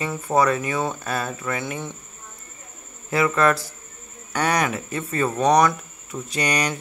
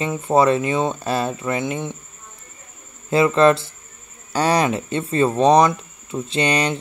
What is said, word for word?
for a new ad trending haircuts, and if you want to change